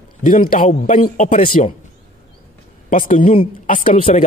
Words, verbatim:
dinañ taxaw bañ oppression parce que ñun askanu Sénégal